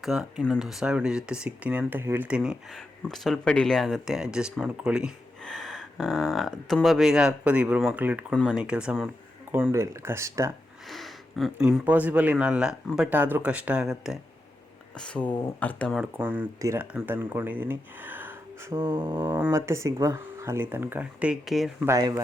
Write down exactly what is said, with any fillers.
ಈಗ ಇನ್ನೊಂದು ಹೊಸ ವಿಡಿಯೋ ಜೊತೆ ಸಿಗ್ತೀನಿ ಅಂತ ಹೇಳ್ತೀನಿ. ಬಟ್ ಸ್ವಲ್ಪ ಡಿಲೇ ಆಗುತ್ತೆ, ಅಡ್ಜಸ್ಟ್ ಮಾಡ್ಕೊಳ್ಳಿ. ತುಂಬ ಬೇಗ ಹಾಕ್ಬೋದು, ಇಬ್ಬರು ಮಕ್ಕಳು ಇಟ್ಕೊಂಡು ಮನೆ ಕೆಲಸ ಮಾಡಿಕೊಂಡು ಎಲ್ಲ ಕಷ್ಟ. ಇಂಪಾಸಿಬಲ್ ಏನಲ್ಲ, ಬಟ್ ಆದರೂ ಕಷ್ಟ ಆಗುತ್ತೆ. ಸೊ ಅರ್ಥ ಮಾಡ್ಕೊತೀರ ಅಂತ ಅಂದ್ಕೊಂಡಿದ್ದೀನಿ. ಸೊ ಮತ್ತೆ ಸಿಗುವ, ಅಲ್ಲಿ ತನಕ ಟೇಕ್ ಕೇರ್, ಬಾಯ್ ಬಾಯ್.